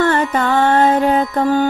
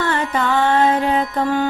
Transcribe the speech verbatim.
तारकम्